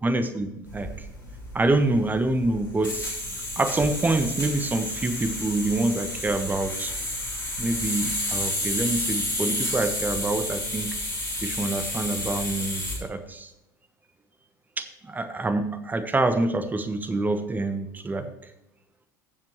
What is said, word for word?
Honestly, like I don't know, I don't know, but at some point, maybe some few people, the ones I care about, maybe uh, okay, let me say this, for the people I care about, what I think they should understand about me is that I, I'm, I try as much as possible to love them, to like